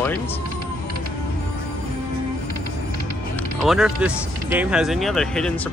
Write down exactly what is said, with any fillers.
Coins. I wonder if this game has any other hidden surprises.